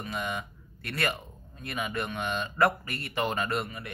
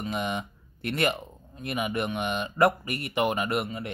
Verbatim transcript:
uh, tín hiệu như là đường uh, đốc, digital là đường để